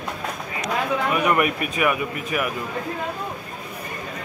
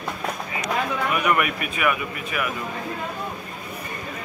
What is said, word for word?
आ जाओ भाई, पीछे आ जाओ, पीछे आ जाओ।